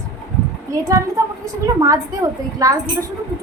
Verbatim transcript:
plate আনলে তো আমাকে সেগুলো মাজতে হতো, এই গ্লাস দুটো শুধু